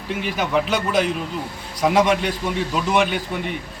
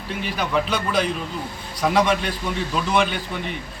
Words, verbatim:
shopping చేసిన వడ్లకు కూడా ఈరోజు సన్న వడ్లు వేసుకొని దొడ్డు వడ్లు వేసుకొని